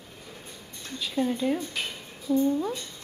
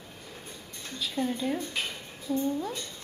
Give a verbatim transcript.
What you gonna do? Ooh.